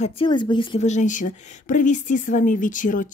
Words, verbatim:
Хотелось бы, если вы женщина, провести с вами вечерочек.